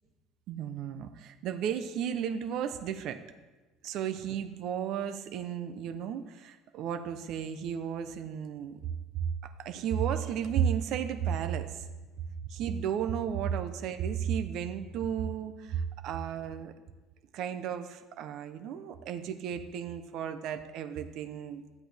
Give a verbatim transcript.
No, no, no, no. The way he lived was different. So he was in, you know, what to say, he was in, uh, he was living inside a palace. He don't know what outside is. He went to uh, kind of, uh, you know, educating for that everything.